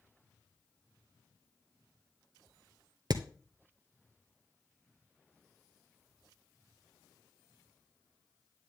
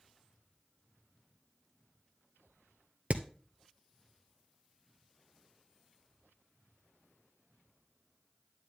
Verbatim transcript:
(no speech)